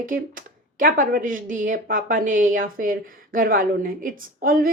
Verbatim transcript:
कि क्या परवरिश दी है पापा ने या फिर घर वालों ने, इट्स ऑलवेज